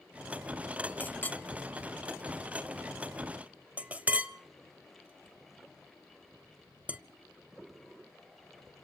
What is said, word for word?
(no speech)